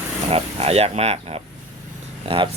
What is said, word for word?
นะครับหายากมากนะครับนะครับ